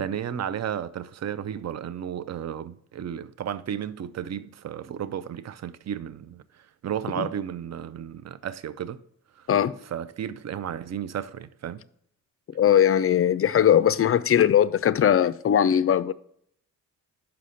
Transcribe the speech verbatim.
ثانيا عليها تنافسيه رهيبه، لانه آه، ال- طبعا البيمنت والتدريب في في اوروبا وفي امريكا احسن كتير من من الوطن العربي ومن من اسيا وكده. اه فكتير بتلاقيهم عايزين يسافروا يعني، فاهم. اه يعني دي حاجة بسمعها كتير، اللي هو الدكاترة طبعا